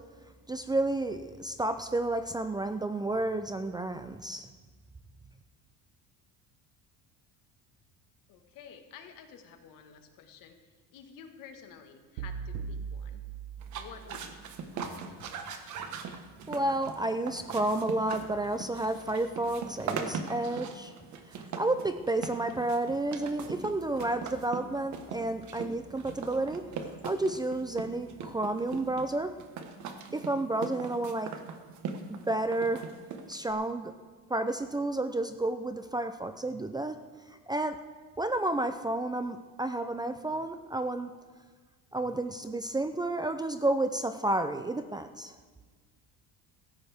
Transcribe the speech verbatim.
just really stops feeling like some random words and brands. Okay, I, I just have one last question. If you personally had to pick one, what would Well, I use Chrome a lot, but I also have Firefox, I use Edge. I would pick based on my priorities. I mean, if I'm doing web development and I need compatibility, I'll just use any Chromium browser. If I'm browsing and I want like better, strong privacy tools, I'll just go with the Firefox. I do that. And when I'm on my phone, I'm, I have an iPhone. I want I want things to be simpler. I'll just go with Safari. It depends.